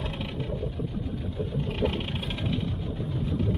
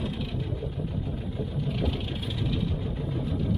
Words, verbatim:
(no speech)